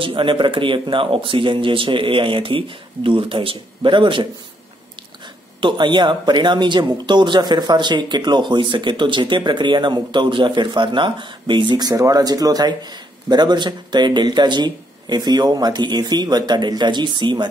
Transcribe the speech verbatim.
અને પ્રક્રિયકના ઓક્સિજન જે છે એ અહીંયાથી દૂર થાય છે, બરાબર છે। તો અહીંયા પરિણામી જે મુક્ત ઉર્જા ફેરફાર છે એ કેટલો હોઈ શકે, તો જે તે પ્રક્રિયાના મુક્ત ઉર્જા ફેરફારના બેઝિક સરવાળા જેટલો થાય, બરાબર છે। તો એ ડેલ્ટા જી એફઈઓ માંથી એફઈ વત્તા ડેલ્ટા જી સી માંથી